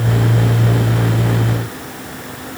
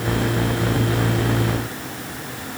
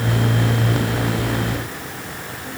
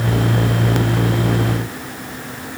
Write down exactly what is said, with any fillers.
(no speech)